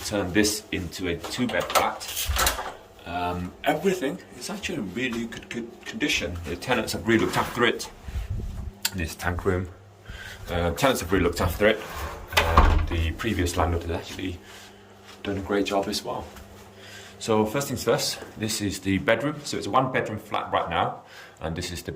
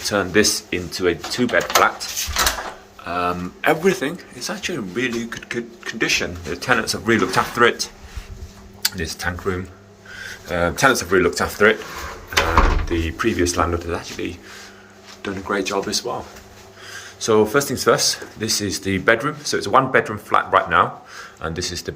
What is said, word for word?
turn this into a two-bed flat. Um, everything is actually in really good, good condition. The tenants have really looked after it. This tank room. Uh, tenants have really looked after it. And the previous landlord has actually done a great job as well. So first things first, this is the bedroom. So it's a one bedroom flat right now. And this is the